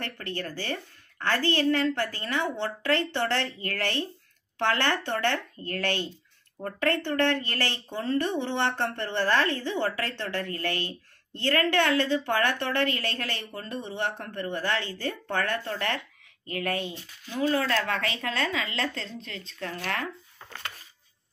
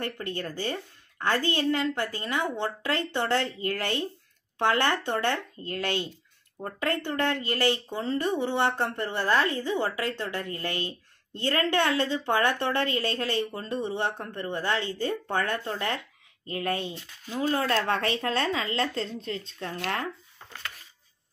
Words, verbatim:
வகைப்படுகிறது. அது என்னன்னு பார்த்தீங்கன்னா ஒற்றை தொடர் இழை, பல தொடர் இழை. ஒற்றை தொடர் இழை கொண்டு உருவாக்கம் பெறுவதால் இது ஒற்றை தொடர் இழை. இரண்டு அல்லது பல தொடர் இழைகளை கொண்டு உருவாக்கம் பெறுவதால் இது பல தொடர் இழை. நூலோட வகைகளை நல்லா தெரிஞ்சு வச்சுக்கோங்க.